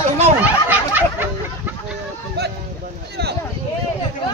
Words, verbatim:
Mau.